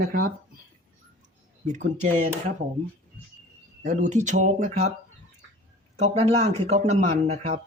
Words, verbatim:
นะครับบิดกุญแจนะครับผมแล้วดูที่โชคนะครับก๊อกด้านล่างคือก๊อกน้ำมันนะครับ